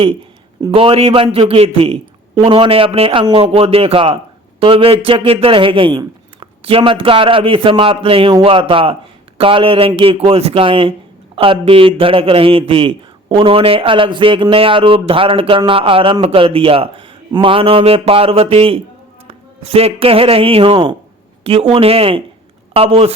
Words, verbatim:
गौरी बन चुकी थी। उन्होंने अपने अंगों को देखा तो वे चकित रह गईं। चमत्कार अभी समाप्त नहीं हुआ था। काले रंग की कोशिकाएं अब भी धड़क रही थी। उन्होंने अलग से एक नया रूप धारण करना आरंभ कर दिया, मानो वे पार्वती से कह रही हों कि उन्हें अब उस